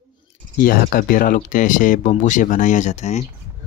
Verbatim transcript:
यह का बेरा लोग तो ऐसे बम्बू से बनाया जाता है।